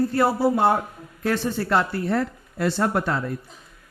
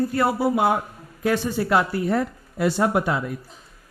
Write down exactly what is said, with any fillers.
लड़कियों को माँ कैसे सिखाती है ऐसा बता रही थी।